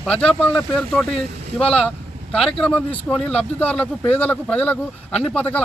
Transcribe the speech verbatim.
ప్రజాపాలన పేరుతోటి ఇవాళ కార్యక్రమం తీసుకొని లబ్ధిదారులకు, పేదలకు, ప్రజలకు అన్ని పథకాలు